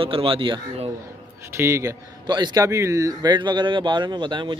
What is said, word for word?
करवा दिया, ठीक है। तो इसका भी वेट वगैरह के बारे में बताएं मुझे।